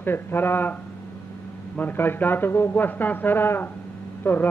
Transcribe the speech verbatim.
Sarà, man kaj dato go guastan sarà, to